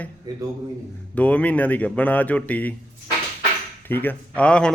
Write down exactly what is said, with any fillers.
ਇਹ ਦੋ ਮਹੀਨੇ ਦੋ ਮਹੀਨਿਆਂ ਦੀ ਗੱਭਣ ਆ ਝੋਟੀ ਜੀ। ਠੀਕ ਆ। ਆ ਹੁਣ